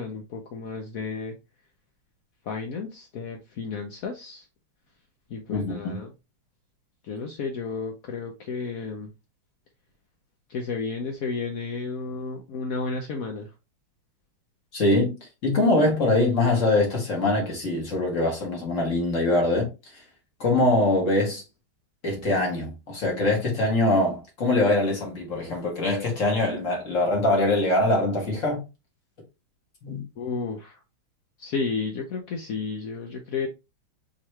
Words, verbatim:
un poco más de finance, de finanzas. Y pues Ujú. nada, yo no sé, yo creo que, que se viene, se viene uh, una buena semana. Sí. ¿Y cómo ves por ahí, más allá de esta semana, que sí, yo creo que va a ser una semana linda y verde? ¿Cómo ves este año? O sea, ¿crees que este año, cómo le va a ir al S and P, por ejemplo? ¿Crees que este año el ma- la renta variable le gana a la renta fija? Uf, sí, yo creo que sí, yo, yo creo,